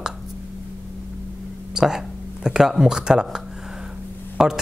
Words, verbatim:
صح؟ ذكاء مختلق.